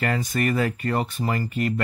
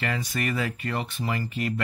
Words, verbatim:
can say the Equinox monkey